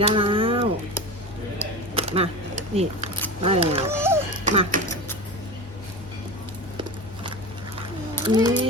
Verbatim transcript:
แล้วมานี่ได้แล้วมานี่